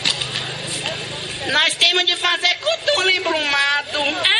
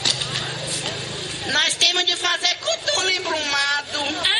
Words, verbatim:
Nós temos de fazer cutulo embrumado.